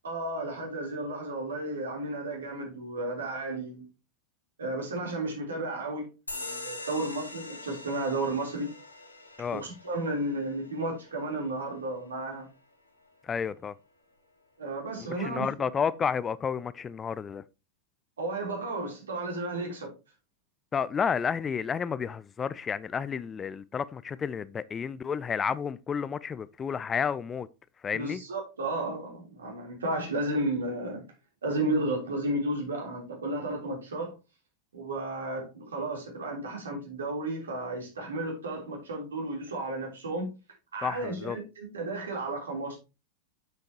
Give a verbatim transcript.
اه لحد هذه اللحظه والله عاملين اداء جامد واداء عالي. آه بس انا عشان مش متابع قوي الدوري المصري، مش هستمع الدوري المصري، اه. وخصوصا ان إن في ماتش كمان النهارده معاها. ايوه طبعا. آه بس ماتش فانا النهارده اتوقع هيبقى قوي، ماتش النهارده ده. هو هيبقى قوي، بس طبعا لازم الاهلي يكسب. طب لا، الاهلي الاهلي ما بيهزرش يعني. الاهلي الثلاث ماتشات اللي متبقيين دول هيلعبهم كل ماتش ببطولة حياة وموت، فاهمني؟ بالظبط اه. آه، ما ينفعش، لازم آه لازم يضغط، لازم يدوس بقى. انت كلها ثلاث ماتشات وخلاص هتبقى انت حسمت الدوري، فيستحملوا الثلاث ماتشات دول ويدوسوا على نفسهم، صح، علشان بالظبط. انت داخل على خمستاشر.